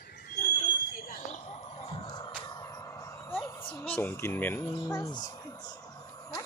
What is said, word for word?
ส่งกลิ่นเหม็น